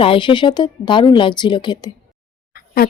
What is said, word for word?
রাইসের সাথে দারুণ লাগছিল খেতে। আর